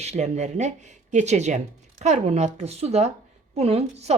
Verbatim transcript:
işlemlerine geçeceğim. Karbonatlı su da bunun